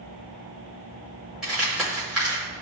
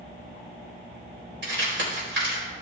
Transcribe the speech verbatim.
(no speech)